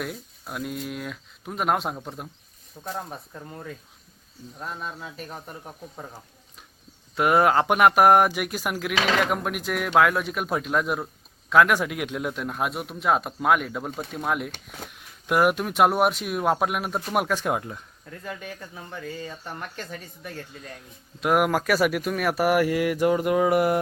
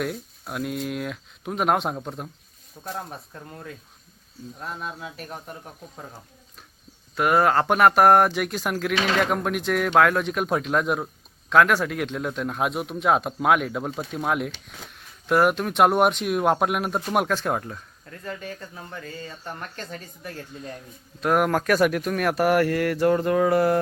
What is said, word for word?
आणि तुमचं नाव सांगा प्रथम. तुकाराम भास्कर मोरे, राहणार नाटेगाव, तालुका कोपरगाव. तर आपण आता जय किसान ग्रीन इंडिया कंपनीचे बायोलॉजिकल फर्टिलायझर कांद्यासाठी घेतलेलं होतं ना. हा जो तुमच्या हातात माल आहे, डबल पत्ती माल आहे, तर तुम्ही चालू वर्षी वापरल्यानंतर तुम्हाला कसं काय वाटलं? रिझल्ट एकच नंबर आहे. आता मक्यासाठी सुद्धा घेतलेले आहे आम्ही. तर मक्यासाठी तुम्ही आता हे जवळजवळ